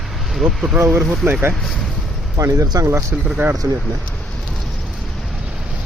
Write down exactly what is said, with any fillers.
रोप तुटळा वगैरे होत नाही काय. पाणी जर चांगलं असेल तर काय अडचण येत नाही.